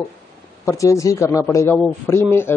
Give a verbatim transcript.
purchase ही करना पड़ेगा, वो फ्री में